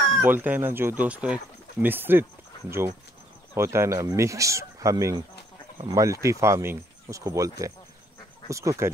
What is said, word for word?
बोलते हैं ना जो दोस्तों, एक मिश्रित जो होता है ना, मिक्स फार्मिंग, मल्टी फार्मिंग उसको बोलते हैं, उसको करिए।